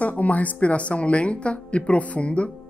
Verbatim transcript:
uma respiração lenta e profunda.